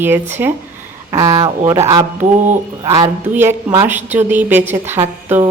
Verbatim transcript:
গিয়েছে। ওর আব্বু আর দুই এক মাস যদি বেঁচে থাকতো